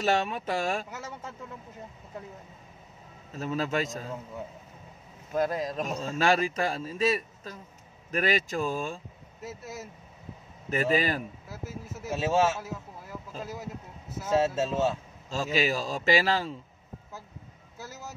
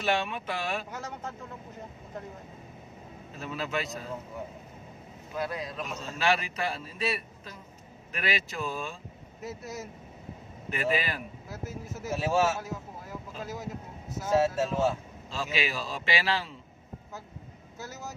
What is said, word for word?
Salamat ah. Pangalawang kanto lang po siya, makaliwan. Alam mo na Vice ah? Pare, uh, narita, ano, hindi, diretso. Dead end. Dead end. Dead end yung sa dead. Kaliwa. Kaliwa po, ayaw, pagkaliwa nyo po. Sa, sa dalawa. Okay, oo, Penang. Pag kaliwa